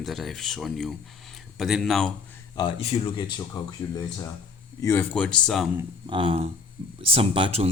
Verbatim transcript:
that I've shown you. But then now, uh, if you look at your calculator, you have got some uh, some buttons